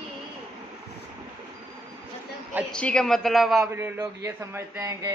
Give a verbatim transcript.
अच्छी का मतलब आप लोग ये समझते हैं कि